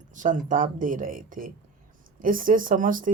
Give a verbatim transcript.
संताप दे रहे थे। इससे समस्त